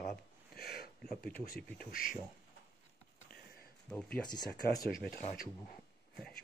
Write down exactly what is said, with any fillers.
grave. Là, plutôt, c'est plutôt chiant. Mais au pire, si ça casse, je mettrai un tchoubou.